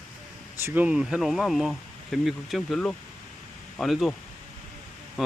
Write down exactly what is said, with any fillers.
지금 해놓으면 뭐 개미 걱정 별로 안 해도